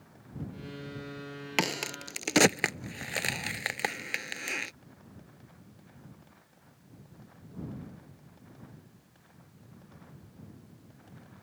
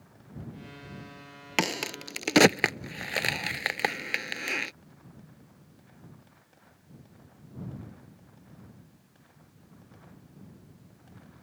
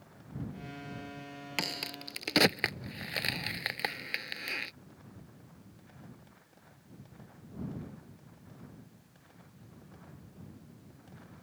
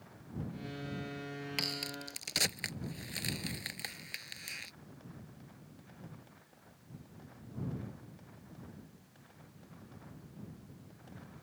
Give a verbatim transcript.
(no speech)